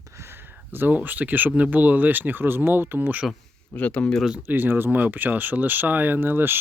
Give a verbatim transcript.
Знову ж таки, щоб не було лишніх розмов, тому що вже там різні розмови почали, що лишає, не лишає.